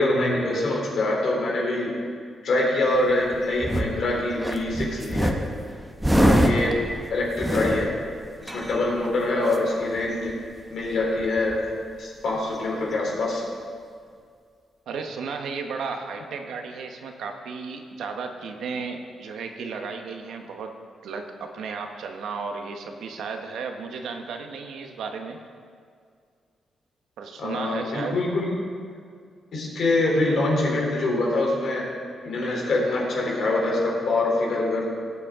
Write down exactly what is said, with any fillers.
और मैं यूएस में हो चुका है, तो मैंने भी ट्राई किया और नई महिंद्रा की वी सिक्स ली है। ये इलेक्ट्रिक गाड़ी है, इसमें डबल मोटर है और इसकी रेंज मिल जाती है पाँच सौ किलोमीटर के आसपास। अरे सुना है ये बड़ा हाईटेक गाड़ी है, इसमें काफ़ी ज़्यादा चीज़ें जो है कि लगाई गई हैं, बहुत लग अपने आप चलना और ये सब भी शायद है। अब मुझे जानकारी नहीं है इस बारे में, पर सुना है शायद। बिल्कुल, इसके भी लॉन्च इवेंट जो हुआ था उसमें इन्होंने इसका इतना अच्छा दिखाया हुआ था, इसका पावर फिगर